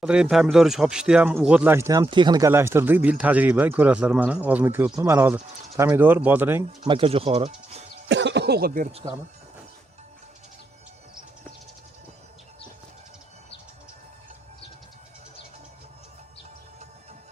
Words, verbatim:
Hozir pomidor chopishni ham, o'g'otlashni ham texnikalashtirdik. Bu yil tajriba ko'rasizlar mana, ozmi ko'pmi? Mana hozir pomidor, bodring, makkajo'xori o'g'it berib chiqamiz.